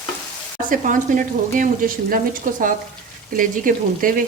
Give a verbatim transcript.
से पाँच मिनट हो गए हैं मुझे शिमला मिर्च को साथ कलेजी के भूनते हुए।